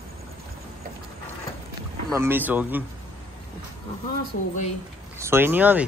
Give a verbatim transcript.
Mummy सो गई। कहाँ सो गई? सोई नहीं अभी?